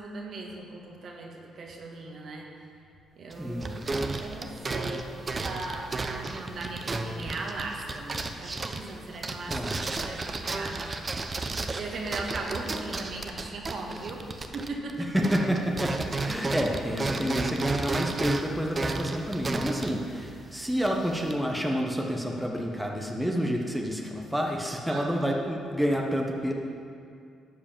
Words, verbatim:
nada mesmo com o comportamento do cachorrinho, né? Eu hum. não sei. A opinião da minha família é a Alaska. Será que a Alaska vai ser melhor ficar burrinho também, que a bichinha come, viu? É, tem essa tendência de ganhar mais peso depois da gestação também. Mas assim, se ela continuar chamando sua atenção para brincar desse mesmo jeito que você disse que ela faz, ela não vai ganhar tanto peso